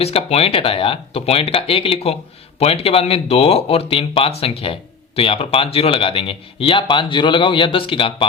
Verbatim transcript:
इसका पॉइंट हटाया तो पॉइंट का एक लिखो, पॉइंट के बाद में दो और तीन पांच संख्या है तो यहाँ पर पांच जीरो लगा देंगे, या पांच जीरो लगाओ या दस की घात पांच